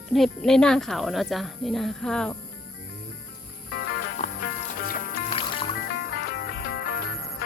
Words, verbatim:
ในในหน้าเขาเนาะจ้ะในหน้าข้าว